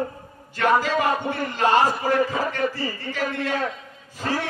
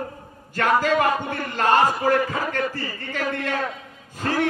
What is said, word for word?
ਜਾਂਦੇ ਬਾਪੂ ਦੀ ਲਾਸ਼ ਕੋਲੇ ਖੜ ਕੇ ਧੀ ਕੀ ਕਹਿੰਦੀ ਹੈ,